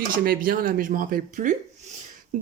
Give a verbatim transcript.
que j'aimais bien là, mais je me rappelle plus.